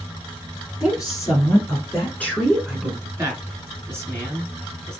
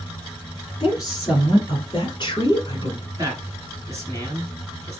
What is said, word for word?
There's someone up that tree, I believe. That, this man, this